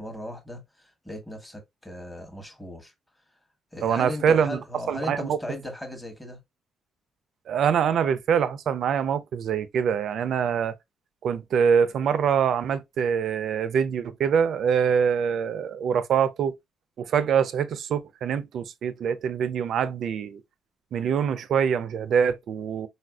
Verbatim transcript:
مرة واحدة لقيت نفسك آه، مشهور. هو أنا هل انت هل فعلا اه حصل هل انت معايا مستعد موقف. لحاجة زي كده؟ انا انا بالفعل حصل معايا موقف زي كده. يعني انا كنت في مره عملت فيديو كده آه، ورفعته، وفجاه صحيت الصبح، نمت وصحيت لقيت الفيديو معدي مليون وشويه مشاهدات و...